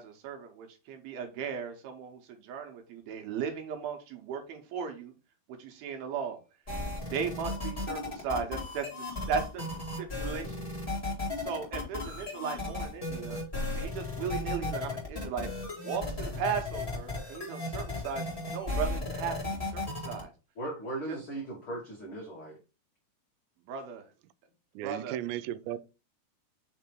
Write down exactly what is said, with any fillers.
a servant, which can be a ger, someone who's sojourning with you. They living amongst you, working for you, what you see in the law. They must be circumcised. That's, that's, the, that's the stipulation. So if there's an Israelite born in India, and he just willy-nilly, like I'm an Israelite, walks to the Passover, and he's uncircumcised, no, brother, you have to be circumcised. Where, where does it say you can purchase an Israelite? Brother. Yeah, brother, you can't make it.